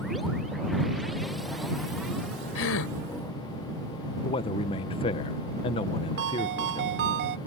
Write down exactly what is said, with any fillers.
The weather remained fair, and no one interfered with him.